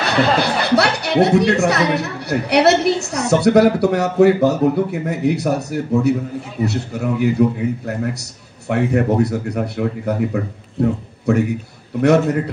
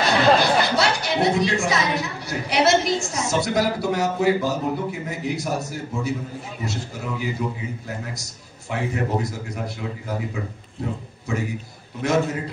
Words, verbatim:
But evergreen star है ना, evergreen star. सबसे पहले तो मैं आपको एक बात बोल दूं कि मैं एक साल से बॉडी बनाने की कोशिश कर रहा हूँ। ये जो एंड क्लाइमैक्स फाइट है बॉबी सर के साथ, शर्ट निकालनी पड़ पड़ेगी, तो मैं और मेरे